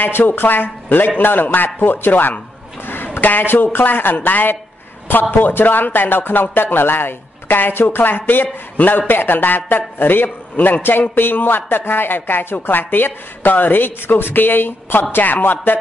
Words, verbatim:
chu class lịch nâu nằng bạt phụ tròn ca chu class ẩn đại phật phụ tròn tại đâu không tức là lại ca chu class tiết nâu bẹ cần đa tức riệp nằng tranh pi mọt tức hai ca chu class tiết có rich cookie phật chạm mọt tức